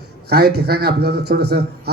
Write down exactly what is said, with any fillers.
काही ठिकाणी आपल्याला थोडंसं